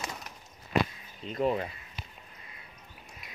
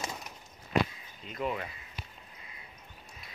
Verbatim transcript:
ठीक हो गया।